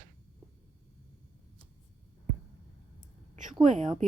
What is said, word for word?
추구해요.